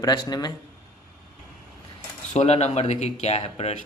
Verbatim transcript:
प्रश्न में सोलह नंबर देखिए क्या है प्रश्न।